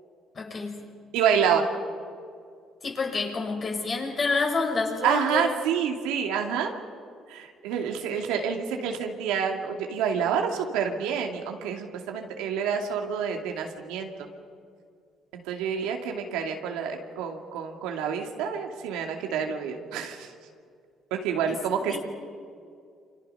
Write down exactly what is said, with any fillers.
Okey, s Y bailaba. Sí, porque como que siente las ondas, ¿eso como Ajá, que? sí, sí, ajá. Él él se él se él dice que él sentía y bailaba superbién, y aunque supuestamente él era sordo de de nacimiento. Entonces, yo diría que me quedaría con la con con con la vista, si me van a quitar el oído. Porque igual Pues como que sí.